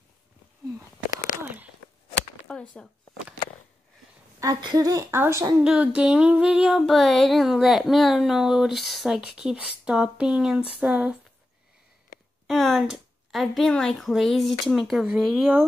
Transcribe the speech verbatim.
Oh my god. Okay, so I couldn't, I was trying to do a gaming video, but it didn't let me. I don't know, it would just like keep stopping and stuff. And I've been like lazy to make a video.